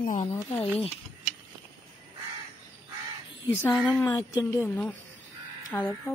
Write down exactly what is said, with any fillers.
നാനൂറായി. ഈ സാധനം മാറ്റേണ്ടി വന്നു. അതൊക്കെ